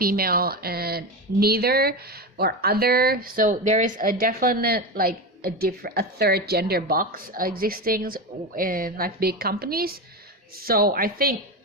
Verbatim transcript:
female and neither or other. So there is a definite like a different a third gender box existing in like big companies. So I think